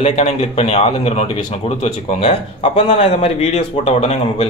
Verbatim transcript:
லைக்கான click பண்ணி ஆளுங்கிற notification கொடுத்து வச்சுக்கோங்க. அப்போ தான் நான் இந்த மாதிரி வீடியோஸ் போட்ட உடனே உங்கள் மொபைல்